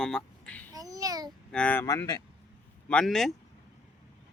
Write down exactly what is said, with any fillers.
ஆமாம் மண் மண்